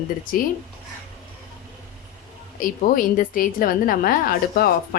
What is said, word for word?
வந்துருச்சு. இப்போது இந்த ஸ்டேஜில் வந்து நம்ம அடுப்பை ஆஃப்